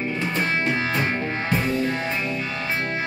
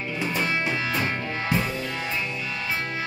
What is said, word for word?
(no speech)